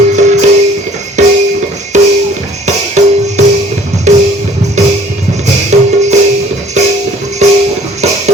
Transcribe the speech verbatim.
(no speech)